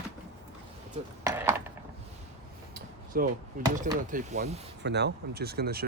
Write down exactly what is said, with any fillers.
That's it. So we're just gonna take one for now. I'm just gonna show